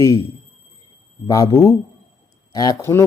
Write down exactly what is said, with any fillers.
বাবু এখনো